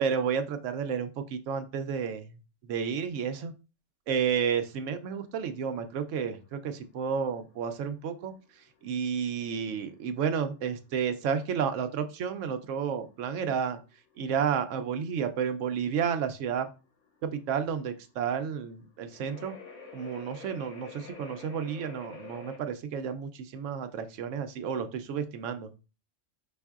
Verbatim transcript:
pero voy a tratar de leer un poquito antes de, de ir y eso. Eh, sí me, me gusta el idioma, creo que, creo que sí puedo, puedo hacer un poco. Y, y bueno, este, sabes que la, la otra opción, el otro plan era ir a, a Bolivia, pero en Bolivia, la ciudad capital donde está el, el centro, como no sé, no, no sé si conoces Bolivia, no, no me parece que haya muchísimas atracciones así, o lo estoy subestimando.